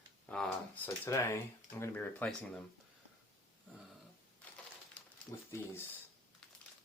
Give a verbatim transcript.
Uh, so today I'm going to be replacing them uh, with these